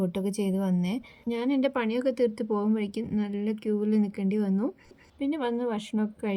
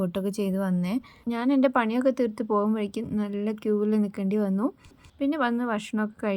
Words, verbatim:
ഫോട്ടോയൊക്കെ ചെയ്ത് വന്നേ. ഞാൻ എൻ്റെ പണിയൊക്കെ തീർത്ത് പോകുമ്പോഴേക്കും നല്ല ക്യൂവിൽ നിൽക്കേണ്ടി വന്നു. പിന്നെ വന്ന് ഭക്ഷണമൊക്കെ കഴി